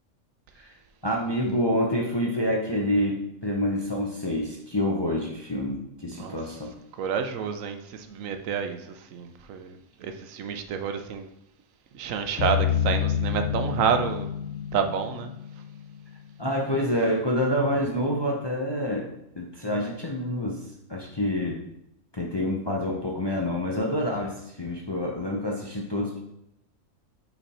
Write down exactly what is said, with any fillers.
Amigo, ontem fui ver aquele Premonição seis. Que horror de filme. Que Nossa, situação. corajoso, hein, de se submeter a isso, assim. Foi... Esses filmes de terror, assim, chanchada que saem no cinema é tão raro, tá bom, né? Ah, pois é. Quando eu era mais novo, até. A gente é menos. Acho que tem, tem um padrão um pouco menor, não. Mas eu adorava esses filmes. Tipo, eu lembro que eu assisti todos.